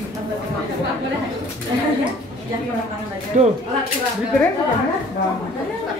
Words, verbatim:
Tuh, dipiring kan ya?